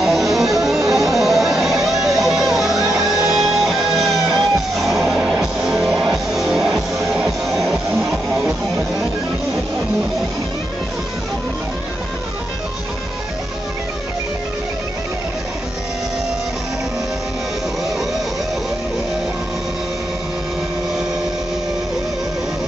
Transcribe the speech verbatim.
(no speech)